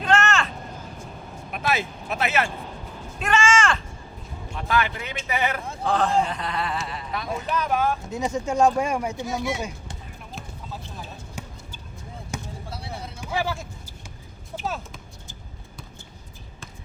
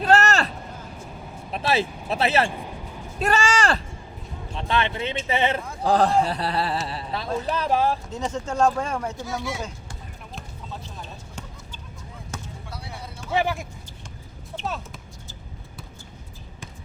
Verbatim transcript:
Tira! Patay! Patay yan! Tira! Patay! Perimeter! Oh. Takuya ba? Hindi na sa talaba yan. Maitim na muk eh. Kuya, bakit? Papa!